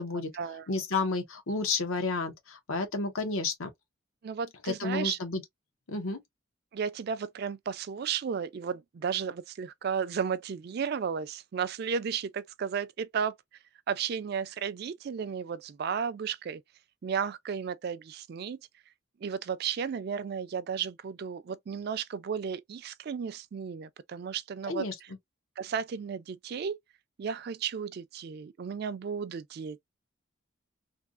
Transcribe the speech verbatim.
будет Да. не самый лучший вариант. Поэтому, конечно, Ну вот к ты этому знаешь нужно быть Мгм. я тебя вот прям послушала и вот даже вот слегка замотивировалась на следующий, так сказать, этап общения с родителями, вот с бабушкой, мягко им это объяснить. И вот вообще, наверное, я даже буду вот немножко более искренне с ними, потому что, ну вот, Конечно. касательно детей, я хочу детей, у меня будут де